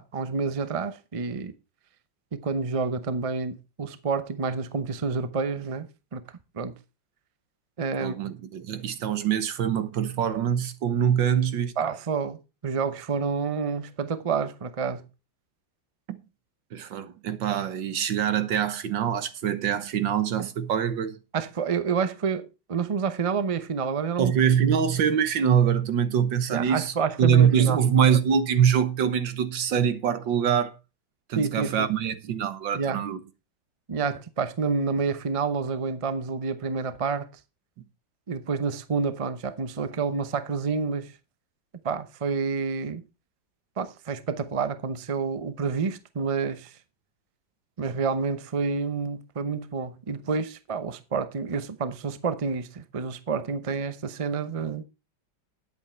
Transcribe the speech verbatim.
há uns meses atrás e, e quando joga também o Sporting, mais nas competições europeias, né? Porque, pronto. É, Alguma- Isto há uns meses foi uma performance como nunca antes visto. pá, foi- os jogos foram espetaculares, por acaso. Pois foram. Epá, e chegar até à final, acho que foi até à final, já foi qualquer coisa. Acho que foi- eu, eu acho que foi. Nós fomos à final ou meia final? Agora eu Ou não. foi a final ou foi a meia-final, agora também estou a pensar Yeah, acho, que- nisso. acho que Eu foi lembro meia que depois houve final. mais o último jogo, pelo menos do terceiro e quarto lugar, portanto Sim, se calhar sim, foi à sim. meia-final, agora estou na Yeah. dúvida. Yeah, tipo, acho que na, na meia final nós aguentámos ali a primeira parte e depois na segunda, pronto, já começou aquele massacrezinho, mas epá, foi, pronto, foi espetacular. Aconteceu o previsto, mas, mas realmente foi, foi muito bom. E depois, pá, o Sporting, eu sou, pronto, eu sou sportinguista, depois o Sporting tem esta cena de